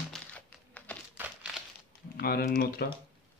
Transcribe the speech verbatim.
Are în nutra.